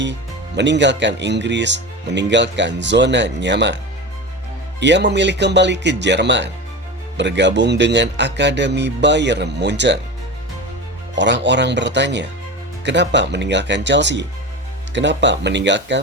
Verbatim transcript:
meninggalkan Inggris, meninggalkan zona nyaman. Ia memilih kembali ke Jerman, bergabung dengan Akademi Bayern Munchen. Orang-orang bertanya, kenapa meninggalkan Chelsea? Kenapa meninggalkan